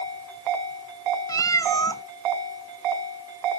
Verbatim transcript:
(no speech)